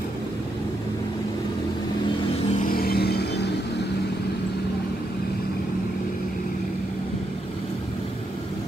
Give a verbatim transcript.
(no speech)